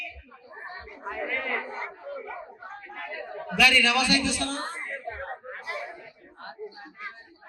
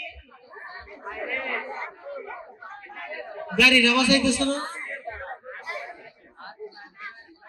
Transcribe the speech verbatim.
গাড়ির আওয়াজ আইতেছে না?